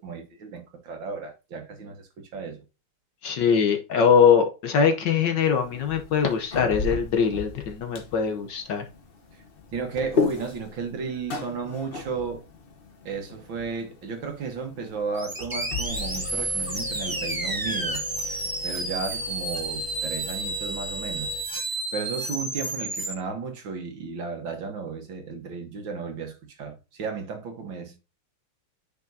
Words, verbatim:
como difícil de encontrar ahora. Ya casi no se escucha eso. Sí, o ¿sabe qué género a mí no me puede gustar? Es el drill, el drill no me puede gustar. Sino que, uy, no, sino que el drill sonó mucho. Eso fue, yo creo que eso empezó a tomar como mucho reconocimiento en el Reino Unido, pero ya hace como tres añitos más o menos. Pero eso tuvo un tiempo en el que sonaba mucho y, y la verdad ya no, ese, el drill yo ya no volví a escuchar. Sí, a mí tampoco me es.